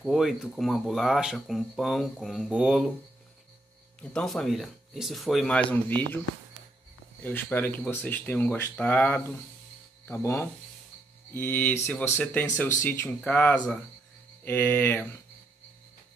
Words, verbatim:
biscoito, com uma bolacha, com um pão, com um bolo. Então, família, esse foi mais um vídeo. Eu espero que vocês tenham gostado, tá bom? E se você tem seu sítio em casa, é,